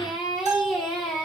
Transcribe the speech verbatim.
Yeah, yeah.